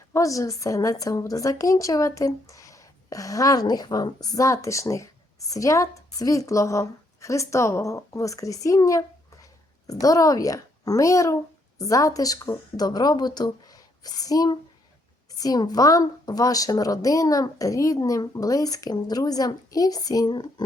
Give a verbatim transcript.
Отже, все, на цьому буду закінчувати. Гарних вам затишних свят, світлого Христового Воскресіння, здоров'я, миру, затишку, добробуту всім, всім вам, вашим родинам, рідним, близьким, друзям і всім